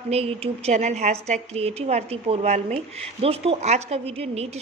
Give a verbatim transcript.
अपने YouTube channel hashtag creative आरती पोरवाल में। दोस्तों आज का वीडियो नीट